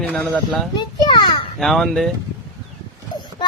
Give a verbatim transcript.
అన్నది అట్లా ఏమంది?